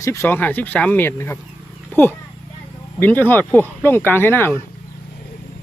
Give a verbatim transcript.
สิบสองหาสิบสามเมตรนะครับผู้บินจนหอดผู้ล่งกลางให้หน้า